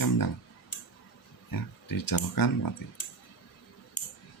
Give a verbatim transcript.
Saya menyala. Ya, dijauhkan mati.